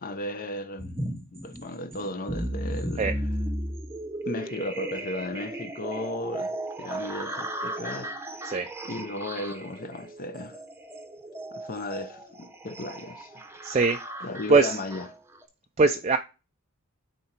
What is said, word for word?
A ver, pues bueno, de todo, ¿no? Desde el eh. México, la propia Ciudad de México, las pirámides aztecas. Sí. Y luego el, ¿cómo se llama este? La zona de, de playas. Sí. La pues, Maya. Pues, ah,